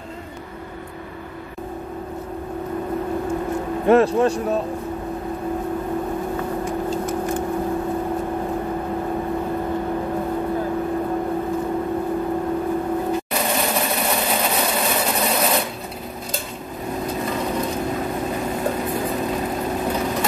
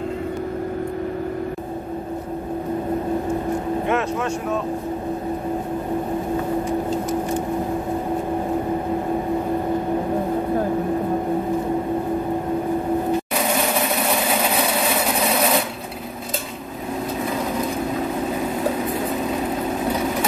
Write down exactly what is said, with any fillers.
네, 수고하셨습니다.